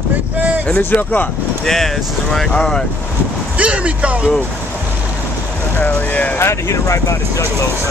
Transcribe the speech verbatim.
And it's your car? Yeah, this is my car. All right. Hear me, Cole. Cool. Hell yeah. I had to hit it right by the juggalo.